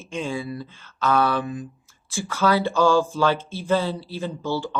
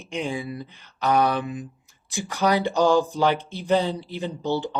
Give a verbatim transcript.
in um, to kind of like even even build